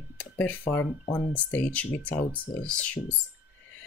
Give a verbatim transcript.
perform on stage without uh, shoes.